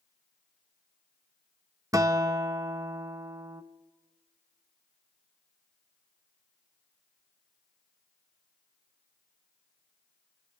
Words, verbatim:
(no speech)